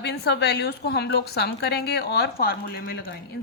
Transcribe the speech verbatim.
अब इन सब वैल्यूज़ को हम लोग सम करेंगे और फार्मूले में लगाएंगे।